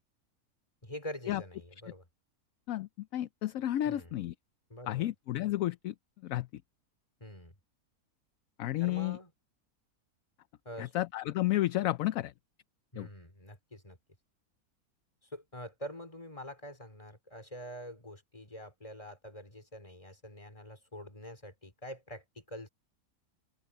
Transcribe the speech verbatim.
हे हे गरजेचं नाहीये. अपेक्षित बरोबर. हां, नाही तसं राहणारच हं. नाहीये. काही बरोबर. थोड्याच गोष्टी राहतील. हं. तर आणि मग अ, ह्याचा तारतम्य विचार आपण करायला पाहिजे एवढं. हं. नक्कीच, नक्कीच. सो अ, तर मग तुम्ही मला काय सांगणार अशा गोष्टी ज्या आपल्याला आता गरजेच्या नाही, असं ज्ञानाला सोडण्यासाठी काय प्रॅक्टिकल